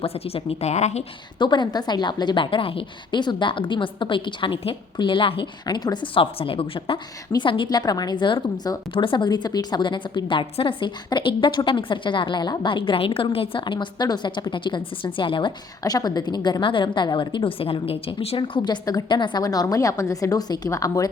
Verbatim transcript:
उपवासाची चटणी तयार आहे. तोपर्यंत साईडला आपलं जे बॅटर आहे ते सुद्धा अगदी मस्तपैकी छान इथे फुललेलं आहे आणि थोडंसं सॉफ्ट झालं आहे. बघू शकता मी सांगितल्याप्रमाणे जर तुमचं थोडंसं भगरीचं पीठ साबुदाण्याचं पीठ दाटसर असेल तर एकदा छोट्या मिक्सरच्या जारला याला बारीक ग्राइंड करून घ्यायचं आणि मस्त डोस्याच्या पिठाची कन्सिस्टन्सी आल्यावर अशा पद्धतीने गरमागरम तव्यावरती डोसे घालून घ्यायचे. मिश्रण खूप जास्त घट्ट नसावं. नॉर्मली आपण जसे डोसे किंवा आंबोळे